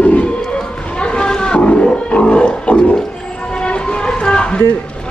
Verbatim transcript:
で